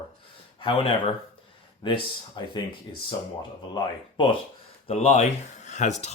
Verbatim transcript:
However, this, I think, is somewhat of a lie. But the lie has